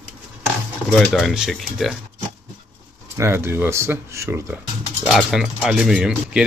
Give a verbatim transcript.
Burayı da aynı şekilde. Nerede yuvası? Şurada. Zaten alüminyum.